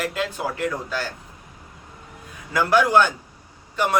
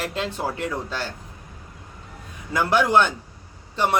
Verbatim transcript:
And sorted होता है। Number one,